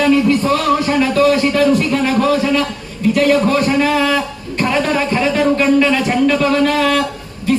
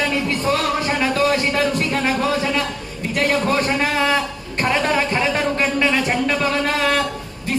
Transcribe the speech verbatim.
నిధిశోషణ Thoshitha ఋషిఘన ఘోషణ విజయ ఘోషణ ఖరధర ఖరధరు కండన చండ పవన